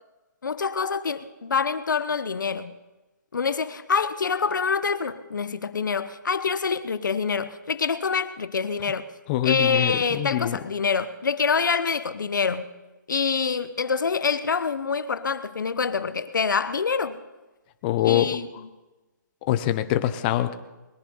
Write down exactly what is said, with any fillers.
muchas cosas van en torno al dinero. Uno dice, ay, quiero comprarme un teléfono, necesitas dinero. Ay, quiero salir, requieres dinero. ¿Requieres comer? Requieres dinero. Oh, eh, dinero. Tal cosa, dinero. Requiero ir al médico, dinero. Y entonces el trabajo es muy importante, a fin de cuentas, porque te da dinero. O, y... o el semestre pasado